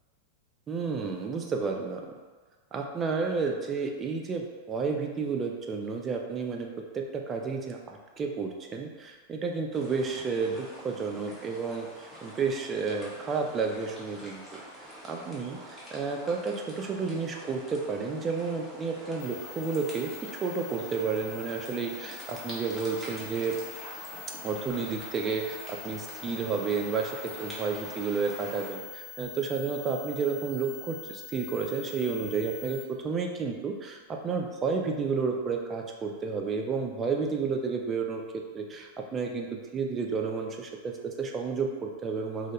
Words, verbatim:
হুম, বুঝতে পারলাম। আপনার যে এই যে ভয়-ভীতিগুলোর জন্য যে আপনি মানে প্রত্যেকটা কাজেই যে আটকে পড়ছেন, এটা কিন্তু বেশ এ দুঃখজনক এবং বেশ এ খারাপ লাগছে শুনে কিন্তু। আপনি অ্যা কয়েকটা ছোট, ছোট জিনিস করতে পারেন। যেমন আপনি আপনার লক্ষ্যগুলোকে একটু ছোট করতে পারেন। মানে আসলেই আপনি যে বলছেন যে অর্থনৈতিক থেকে আপনি স্থির হবেন বা সেক্ষেত্রে ভয়-ভীতিগুলোকে কাটাবেন। অ্যা তো সাধারণত আপনি যেরকম লক্ষ্য স্থির করেছেন সেই অনুযায়ী আপনাকে প্রথম এই কিন্তু আপনার ভয়-ভীতিগুলোর উপরে কাজ করতে হবে এবং ভয়-ভীতিগুলো থেকে বেরোনোর ক্ষেত্রে আপনাকে কিন্তু ধীরে, ধীরে জনমানুষের সাথে আস্তে, আস্তে সংযোগ করতে হবে এবং মানুষের